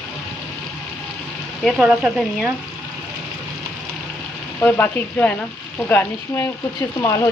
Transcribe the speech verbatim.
ये थोड़ा सा धनिया और बाकी जो है ना वो गार्निश में कुछ इस्तेमाल हो